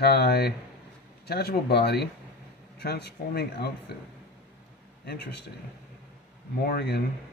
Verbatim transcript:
Hi. Detachable body. Transforming outfit. Interesting. Morgan.